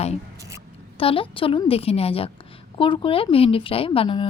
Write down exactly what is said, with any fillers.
তাহলে চলুন দেখে নেওয়া যাক কুরকুরে ভেন্ডি ফ্রাই বানানোর